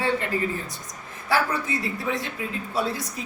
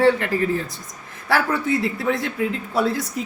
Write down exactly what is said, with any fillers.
Category আছে। তারপরে তুই দেখতে পারিস যে প্রেডিক্ট কলেজেস কী